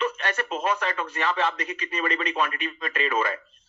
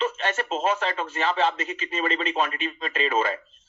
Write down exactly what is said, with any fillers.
तो ऐसे बहुत सारे टॉक्स यहाँ पे आप देखिए कितनी बड़ी बड़ी क्वांटिटी में ट्रेड हो रहा है।